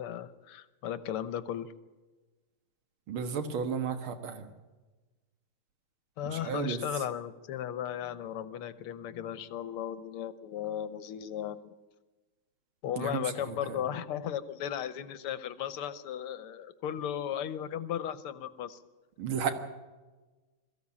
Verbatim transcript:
ولا الكلام ده كله. بالظبط والله معاك حق يعني. مش فاحنا نشتغل عارف. على نفسنا بقى يعني، وربنا يكرمنا كده إن شاء الله، والدنيا تبقى لذيذة يعني. يا ومهما كان مسهل برضه الحال. احنا كلنا عايزين نسافر مصر أحسن، كله أي مكان بره أحسن من مصر. دي الحق.